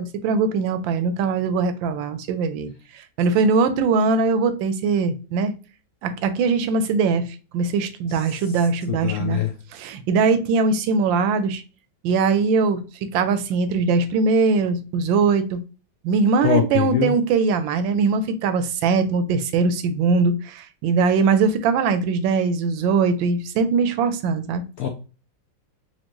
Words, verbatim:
Não se preocupe não, pai, nunca mais eu vou reprovar, você vai ver. Quando foi no outro ano, aí eu voltei a ser, né? Aqui aqui a gente chama C D F. Comecei a estudar, estudar, estudar, Estudar, estudar. né? E daí tinha os simulados, e aí eu ficava assim, entre os dez primeiros, os oito. Minha irmã eh, Top, tem um, tem um viu? Q I a mais, né? Minha irmã ficava sétimo, terceiro, segundo, e daí, mas eu ficava lá entre os dez, os oito, e sempre me esforçando, sabe? Top.